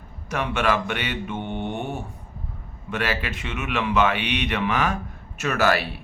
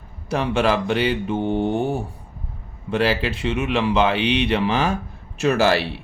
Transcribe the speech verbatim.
ਤਾਂ ਬਰਾਬਰੇ ਦੋ ਬ੍ਰੈਕਟ ਸ਼ੁਰੂ ਲੰਬਾਈ ਜਮਾ ਚੌੜਾਈ